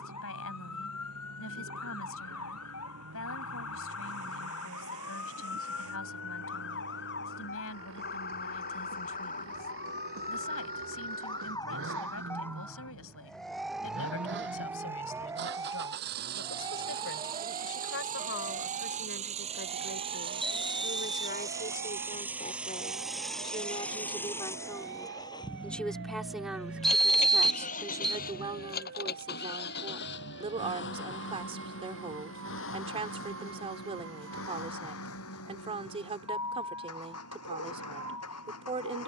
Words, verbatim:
by Emily, and of his promise to her, Valancourt restrained the impulse that urged him to the house of Montoni to demand what had been denied to his entreaties. The sight seemed to impress the rectangle seriously. It never took itself seriously, but it was drunk. But this was different. As she crossed the hall, a person entered it by the great door. Who was her eyes hastily glanced that way, she imagined to be Montoni, and she was passing on with quicker steps when she heard the well-known voice of Valancourt. Little arms unclasped their hold, and transferred themselves willingly to Polly's neck, and Phronsie hugged up comfortingly to Polly's heart. Report in